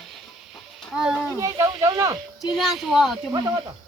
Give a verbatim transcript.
今天走走呢？尽量说就。我走我走。